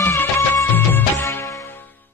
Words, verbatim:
(no speech)